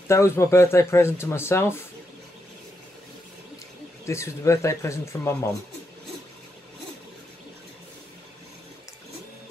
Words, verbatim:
That was my birthday present to myself. This was the birthday present from my mum.